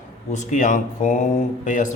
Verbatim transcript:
उसकी आँखों पे असर